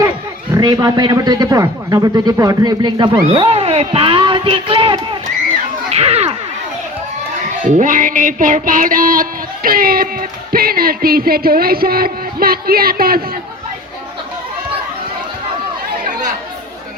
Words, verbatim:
Rebound by number twenty-four. Number twenty-four dribbling the ball. Hey, foul declared. Ah! Warning for foul out. Clip. Penalty situation. Macchiatos.